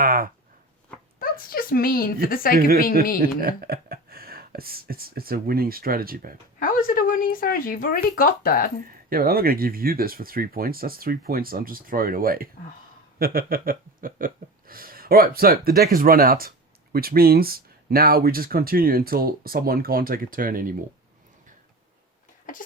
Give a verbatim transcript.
That's just mean for the sake of being mean. It's, it's, it's a winning strategy, babe. How is it a winning strategy? You've already got that. Yeah, but I'm not going to give you this for three points. That's three points I'm just throwing away. Oh. Alright, so the deck has run out, which means now we just continue until someone can't take a turn anymore.